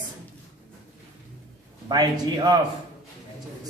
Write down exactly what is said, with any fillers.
by g of